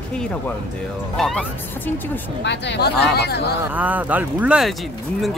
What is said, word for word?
K라고 하는데요. 어, 아까 사진 찍으신 맞아요. 맞아요. 아, 맞아요. 아, 날 몰라야지 묻는 게